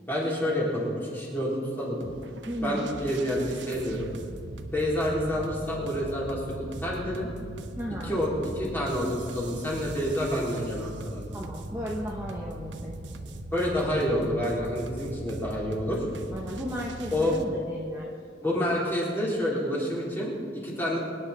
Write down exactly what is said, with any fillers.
Bence şöyle yapalım, üç kişi yolu tutalım. Ben Airbnb'yi seviyorum. Beyza'yı izin alırsam o rezervasyonu iptal edelim. İki, iki tane orada tutalım. Senle Beyza, ben de hocam. Tamam, böyle daha iyi olur. Böyle daha iyi olur, aynen. Bizim için de daha iyi olur. Aynen, bu merkezde o, bu merkezde şöyle ulaşım için iki tane